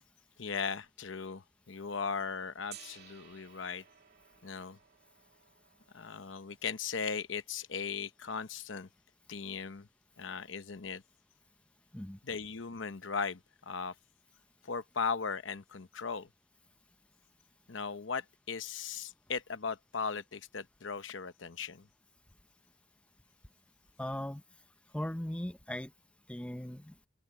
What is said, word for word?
Yeah, true. You are absolutely right. No, uh, we can say it's a constant theme, uh, isn't it? Mhm. The human drive uh, for power and control. Now, what is it about politics that draws your attention? Um, for me, I think